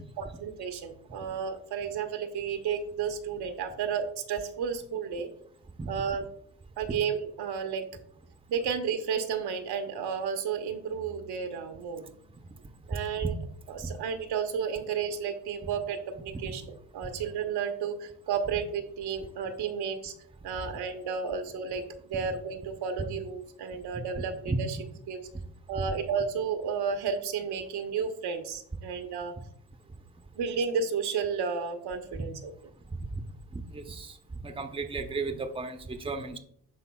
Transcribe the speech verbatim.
concentration. Uh, for example, if we take the student after a stressful school day, uh, a game uh, like they can refresh the mind and uh, also improve their uh, mood. And also- and it also encourage like teamwork and communication. Uh, children learn to cooperate with team uh, teammates. Uh, and uh, also like they are going to follow the rules and uh, develop leadership skills. Uh, it also uh, helps in making new friends and uh, building the social uh, confidence, I think. Yes, I completely agree with the points which you have mentioned.